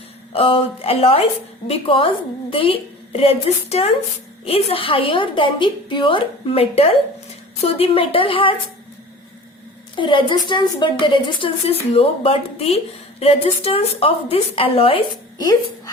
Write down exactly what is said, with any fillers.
uh, alloys because the resistance is higher than the pure metal. So the metal has resistance, but the resistance is low, but the resistance of this alloys is